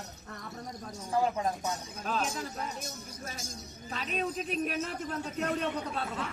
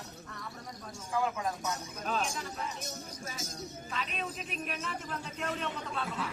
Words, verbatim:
கவலைப்படாத பாரு. கடையை விட்டுட்டு இங்க என்னத்துக்கு வந்த தேவையா பார்த்த பாக்கலாம்.